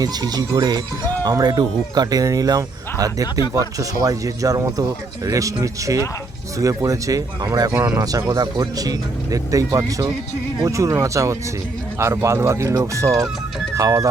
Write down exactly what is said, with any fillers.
ছিছি করে আমরা একটু হুক্কা টেনে নিলাম। আর দেখতেই পাচ্ছ সবাই যে যার মতো রেস্ট নিচ্ছে, শুয়ে পড়েছে। আমরা এখনও নাচা কোদা করছি, দেখতেই পাচ্ছ প্রচুর নাচা হচ্ছে। আর বাদবাকি লোক সব খাওয়া দাওয়া